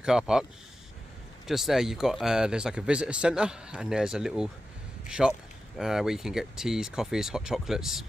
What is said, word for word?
car park. Just there you've got uh, there's like a visitor centre, and there's a little shop uh, where you can get teas, coffees, hot chocolates,